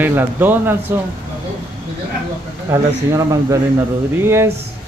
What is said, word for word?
La Donaldson, a la señora Magdalena Rodríguez,